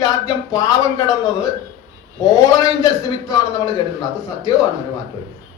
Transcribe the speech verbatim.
ആദ്യം പാവം കിടന്നത് കോളനൈൻ ജസ്റ്റ് മിത്താണെന്ന് നമ്മൾ കേട്ടിട്ടുണ്ട്. അത് സത്യവുമാണ്, ഒരു മാറ്റമില്ല.